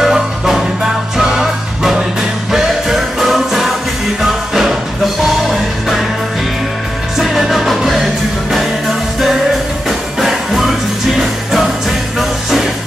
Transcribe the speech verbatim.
Talking about trucks rolling in with dirt roads out kicking up dust. The boys round here sending up a prayer to the man upstairs. Backwoods and gin, don't take no shit.